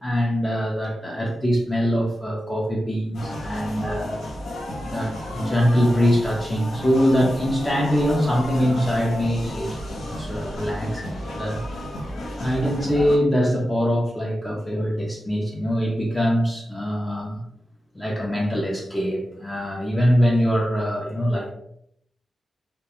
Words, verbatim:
and uh, that earthy smell of uh, coffee beans and uh, that gentle breeze touching. So that instantly, you know, something inside me is sort of relaxing. The, I can say that's the power of like a favorite destination. You know, it becomes uh, like a mental escape, uh, even when you're, uh, you know, like